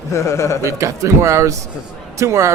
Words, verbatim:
We've got three more hours, two more hours.